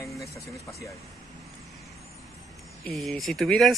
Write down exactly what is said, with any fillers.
en una estación espacial. Y si tuvieras